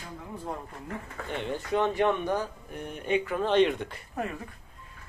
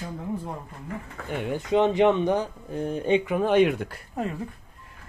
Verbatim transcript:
Camlarımız var bu konuda. Evet, şu an camda e, ekranı ayırdık. Ayırdık.